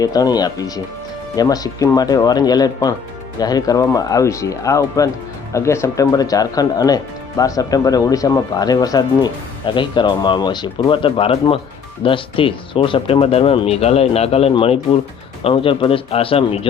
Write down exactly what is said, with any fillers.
ચેતવણી આપી છે, જેમાં સિક્કિમ માટે ઓરેન્જ એલર્ટ પણ જાહેર કરવામાં આવ્યું છે। આ ઉપરાંત અગિયાર સપ્ટેમ્બરે ઝારખંડ અને બાર સપ્ટેમ્બરે ઓડિશામાં ભારે વરસાદની આગાહી કરવામાં આવી છે। પૂર્વોત્તર ભારતમાં દસથી સોળ સપ્ટેમ્બર દરમિયાન મેઘાલય, નાગાલેન્ડ, મણિપુર, અરુણાચલ પ્રદેશ, આસામ, મિઝોરમ